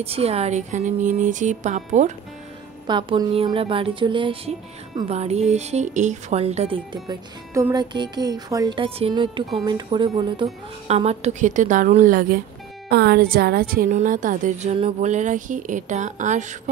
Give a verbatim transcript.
আর এখানে নিয়ে নিয়েছি পাঁপড়। পাঁপড় নিয়ে আমরা বাড়ি চলে আসি। বাড়ি এসে এই ফলটা দেখতে পাই। তোমরা কে কে এই ফলটা চেনো একটু কমেন্ট করে বলো তো। আমার তো খেতে দারুণ লাগে। আর যারা চেনো না তাদের জন্য বলে রাখি, এটা আঁশফল।